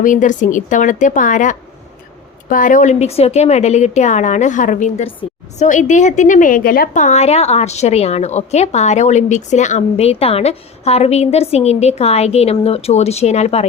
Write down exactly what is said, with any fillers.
ഹർവീന്ദർ സിംഗ്. ഇത്തവണത്തെ പാര പാര ഒളിമ്പിക്സിലൊക്കെ മെഡൽ കിട്ടിയ ആളാണ് ഹർവീന്ദർ സിംഗ്. സോ ഇദ്ദേഹത്തിൻ്റെ മേഖല പാര ആർച്ചറിയാണ്. ഓക്കെ, പാര ഒളിമ്പിക്സിലെ അമ്പെയ്ത്താണ് ഹർവീന്ദർ സിംഗിൻ്റെ കായിക ഇനം എന്ന് ചോദിച്ചു കഴിഞ്ഞാൽ പറയും